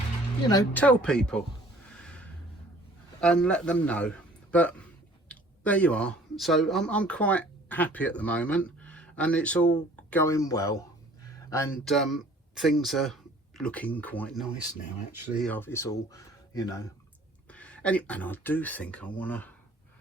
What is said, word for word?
you know, tell people and let them know. But there you are. So I'm, I'm quite happy at the moment, and it's all going well, and um, things are looking quite nice now, actually. It's all, you know, and, and I do think I want to